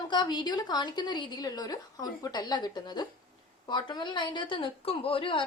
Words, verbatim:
നമുക്ക് ആ വീഡിയോയിൽ കാണിക്കുന്ന രീതിയിലുള്ള ഒരു ഔട്ട്പുട്ട് അല്ല കിട്ടുന്നത്. വാട്ടർമെലൺ അതിൻ്റെ അകത്ത് നിൽക്കുമ്പോൾ ഒരു